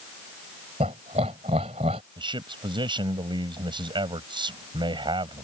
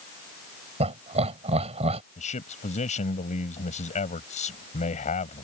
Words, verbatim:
The ship's position believes Missus Everts may have them.